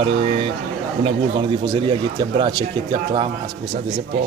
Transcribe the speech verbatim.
Una curva, una tifoseria che ti abbraccia e che ti acclama, scusate se poco.